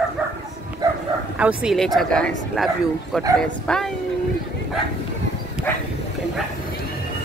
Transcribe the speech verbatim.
I'll see you later, guys. Love you. God bless. Bye. Okay.